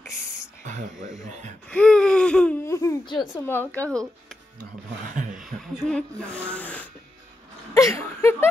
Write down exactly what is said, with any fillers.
Uh, wait a minute. Do you want some more Coke? No, bye.